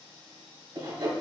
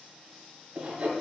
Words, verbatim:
(no speech)